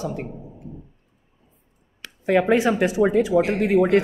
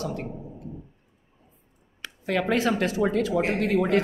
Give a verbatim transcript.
something. If I apply some test voltage, what will be the voltage